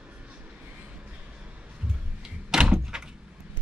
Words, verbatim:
(no speech)